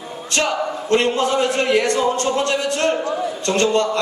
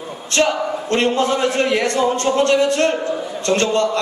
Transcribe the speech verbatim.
자, 우리 용마사 배출 예선 첫 번째 배출 정정과